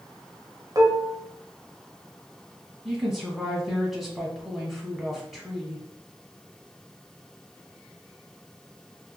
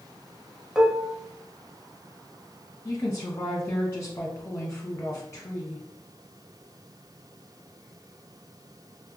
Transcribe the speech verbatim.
You can survive there just by pulling fruit off a tree.